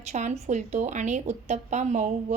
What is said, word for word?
छान फुलतो आणि उत्तप्पा मऊ व